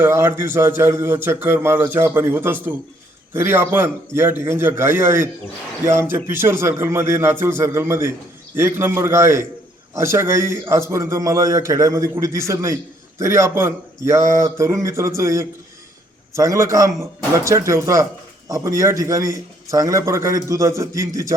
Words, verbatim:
आठ दिवसा चार दिवसात चक्कर मारा चहा पाणी होत असतो, तरी आपण या ठिकाणी ज्या गायी आहेत या आमच्या फिशर सर्कलमध्ये नाचेल सर्कलमध्ये एक नंबर गाय आहे. अशा गायी आजपर्यंत मला या खेड्यामध्ये कुठे दिसत नाही. तरी आपण या तरुण मित्राचं एक चांगलं काम लक्षात ठेवता आपण या ठिकाणी चांगल्या प्रकारे दुधाचं तीन ते चार